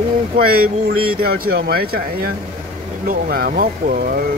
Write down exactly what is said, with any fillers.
Quay bu ly theo chiều máy chạy nhá, độ ngả móc của